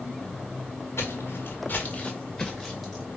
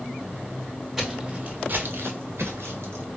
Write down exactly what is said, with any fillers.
(no speech)